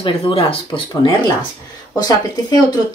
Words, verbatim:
verduras, pues ponerlas. ¿Os apetece otro